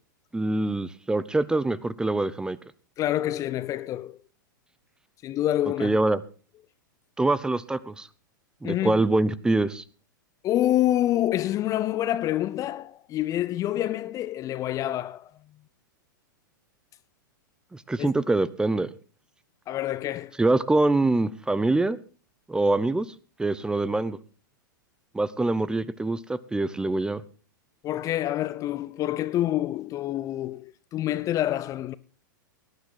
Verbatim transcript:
La horchata es mejor que el agua de Jamaica. Claro que sí, en efecto, sin duda Ok, alguna. ahora, tú vas a los tacos. ¿De cuál Ujú. boing pides? Uh, esa es una muy buena pregunta y, y obviamente el de guayaba. Es que Es, siento que depende. a ver, ¿de qué? Si vas con familia o amigos, pides uno de mango. Vas con la morrilla que te gusta, pides el de guayaba. ¿Por qué? A ver, tú, ¿por qué tu, tu, tu mente la razón?